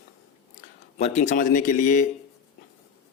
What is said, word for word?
working समझने के लिए